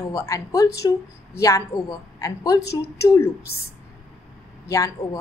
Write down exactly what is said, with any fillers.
over and pull through, yarn over and pull through two loops, yarn over